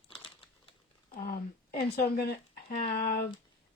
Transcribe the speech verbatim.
Um, and so I'm going to have